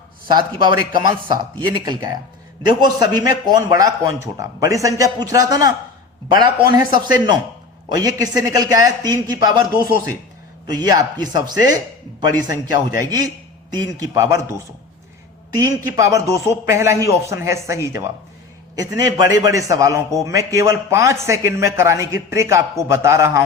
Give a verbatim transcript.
सात की पावर एक का मान सात, ये निकल के आया। देखो सभी में कौन बड़ा कौन छोटा, बड़ी संख्या पूछ रहा था ना, बड़ा कौन है सबसे नौ, और ये किससे निकल के आया तीन की पावर दो सौ से, तो ये आपकी सबसे बड़ी संख्या हो जाएगी तीन की पावर दो सौ। तीन की पावर दो सौ पहला ही ऑप्शन है सही जवाब। इतने बड़े बड़े सवालों को मैं केवल पांच सेकंड में कराने की ट्रिक आपको बता रहा हूं।